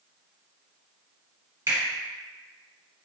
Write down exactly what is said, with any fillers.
(no speech)